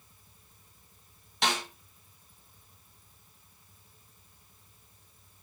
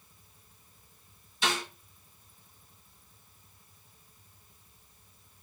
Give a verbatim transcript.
(no speech)